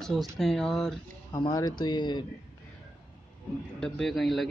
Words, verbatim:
सोचते हैं यार हमारे तो ये डब्बे कहीं लगे